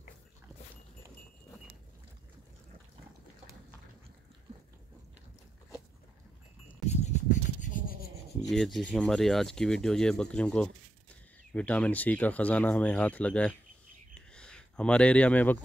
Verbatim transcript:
ये थी हमारी आज की वीडियो। ये बकरियों को विटामिन सी का ख़जाना हमें हाथ लगा है। हमारे एरिया में वक्त